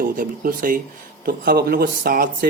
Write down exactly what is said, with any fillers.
होता है, बिल्कुल सही। तो अब अपने को सात से